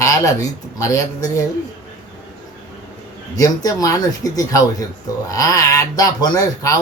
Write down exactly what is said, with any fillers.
खायला रीत मर्यादा तरी हवी. जेमते माणूस किती खाऊ शकतो. हा आठ दहा फणस खाऊ